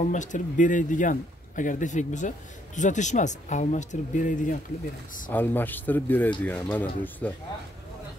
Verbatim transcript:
almashtirib beradigan agar defekt bo'lsa, tuzatish emas, almashtirib beradigan qilib beramiz. Almashtirib beradigan, mana do'stlar.